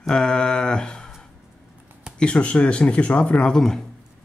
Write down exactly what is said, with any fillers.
Ε, ίσως συνεχίσω αύριο να δούμε.